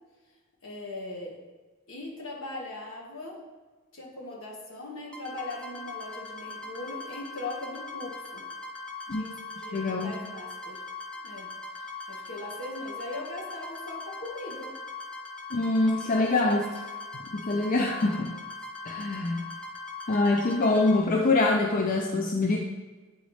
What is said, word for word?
é, e trabalhava, tinha acomodação, né? E trabalhava numa loja de mergulho em troca do curso de, de Legal. Dive Master. É, eu fiquei lá seis meses. Aí eu gastava só com comida. Hum, isso é legal. Isso é legal. Ai, que bom. Vou procurar depois das possibilidades.